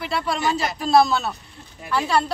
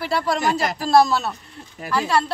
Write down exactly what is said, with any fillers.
పిఠాపురం అని చెప్తున్నాం మనం. అంటే అంత